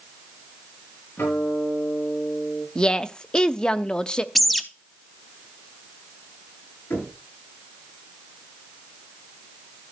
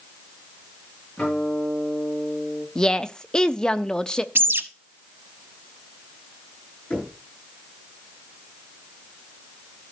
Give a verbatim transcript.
Yes, is young lordship.